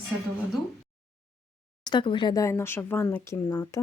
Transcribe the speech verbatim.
Все до ладу. Так виглядає наша ванна кімната.